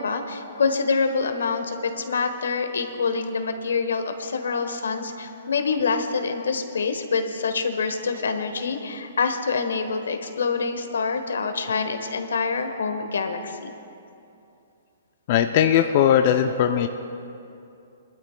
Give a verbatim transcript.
considerable amounts of its matter, equaling the material of several suns, may be blasted into space with such a burst of energy as to enable the exploding star to outshine its entire home galaxy. Right. Thank you for that information.